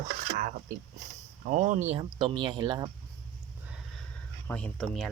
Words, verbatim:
ขาครับติดโอ้นี่ครับตัวเมียเห็นแล้วครับพอเห็นตัวเมีย